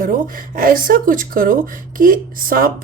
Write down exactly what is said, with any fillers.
करो, ऐसा कुछ करो कि सांप